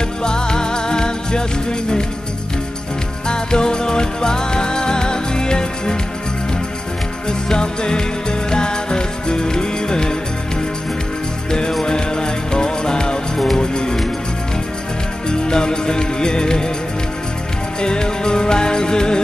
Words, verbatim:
if I'm just dreaming. I don't know if I'm the answer. There's something that I must believe in. There when I call out for you. Love is in the air, in the rising.